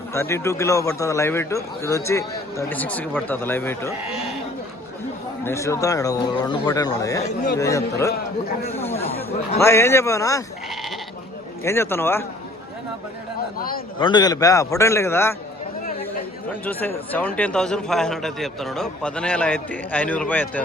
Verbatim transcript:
Thirty two kilo పడుతుంది live weight. ఇది వచ్చి థర్టీ సిక్స్కి పడుతుంది లైవ్ వెయిట్. నెక్స్ట్ చూద్దాం. ఇక్కడ రెండు పొట్టేలు ఉన్నాయి. ఏం చెప్తారు మా? ఏం చెప్పావునా? ఏం చెప్తానువా? రెండు కలిపా పొట్టేళ్ళే కదా. చూస్తే సెవెంటీన్ థౌసండ్ ఫైవ్ హండ్రెడ్ అయితే చెప్తున్నాడు. పదినేల అయితే ఐనూరు రూపాయలు అయితే